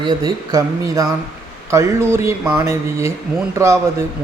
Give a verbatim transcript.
வயது கம்மிதான். கல்லூரி மாணவியே மூன்றாவது